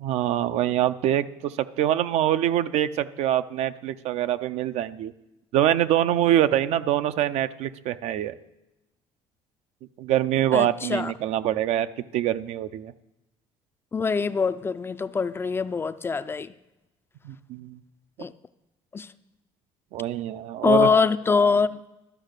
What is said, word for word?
हाँ वही आप देख तो सकते हो, मतलब हॉलीवुड देख सकते हो आप, नेटफ्लिक्स वगैरह पे मिल जाएंगी। जो मैंने दोनों मूवी बताई ना, दोनों शायद नेटफ्लिक्स पे है ये। गर्मी में बाहर नहीं अच्छा। निकलना पड़ेगा यार, कितनी गर्मी हो रही है। वही, बहुत गर्मी तो पड़ रही है, बहुत ज्यादा ही। हम्म, वही है। और और तो और